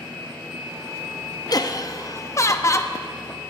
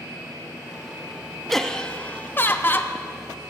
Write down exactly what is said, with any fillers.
(no speech)